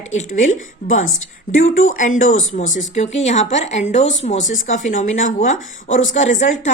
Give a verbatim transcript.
it will burst due to endosmosis, क्योंकि यहाँ पर एंडोस्मोसिस का फिनोमिना हुआ और उसका रिजल्ट था